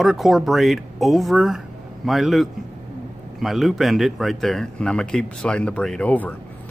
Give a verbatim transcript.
outer core braid over my loop, my loop ended right there, and I'm gonna keep sliding the braid over.